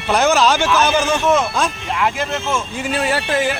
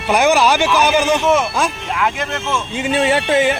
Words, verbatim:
Flyover ಆಗಬೇಕು ಆಗಬಾರ್ದು ಆಗೇ ಬೇಕು. ಈಗ ನೀವು ಎಷ್ಟು